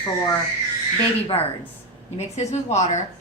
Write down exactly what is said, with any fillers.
for baby birds. You mix this with water.